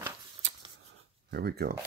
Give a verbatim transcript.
Here we go.